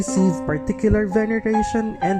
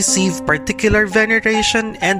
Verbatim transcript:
receive particular veneration and